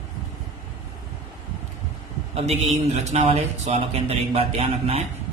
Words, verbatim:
अब देखिए इन रचना वाले सवालों के अंदर एक बात ध्यान रखना है